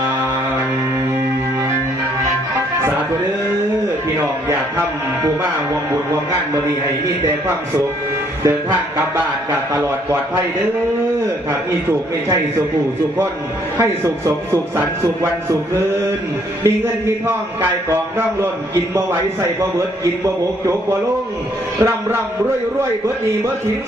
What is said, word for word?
สาธุเด้อพี่น้องอยากทำผู้มาห่วงบุญห่วงงานบริให้มีแต่ความสุขเดินทางกลับบ้านกับตลอดปลอดภัยเด้อครับมีสุขไม่ใช่สุขผู้สุขคนให้สุขสมสุขสันต์สุขวันสุขคืนมีเงินมีทองกายกองร่องล้นกินบ่ไหวใส่บ่เบิดกินบ่บกโจกบ่ลงร่ำร่ำรวยรวยเบิดนี้เบิดถิ่น